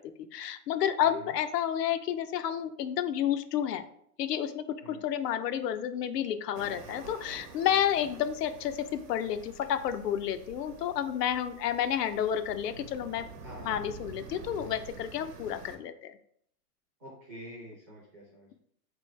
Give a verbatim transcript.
करती थी। मगर अब हुँ, ऐसा हो गया है कि जैसे हम एकदम यूज़्ड टू हैं, क्योंकि उसमें कुछ-कुछ हुँ, थोड़े मारवाड़ी वर्ज़न में भी लिखा हुआ रहता है, तो मैं एकदम से अच्छे से फिर पढ़ लेती हूँ, फटाफट बोल लेती हूँ। तो अब मैं हम अ, मैंने हैंडओवर कर लिया कि चलो मैं हाँ। कहानी सुन लेती हूँ, तो वैसे करके हम पूरा कर लेते हैं। ओके, समझ गया, समझ गया।